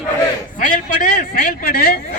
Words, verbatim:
செயல்படு செயல்படு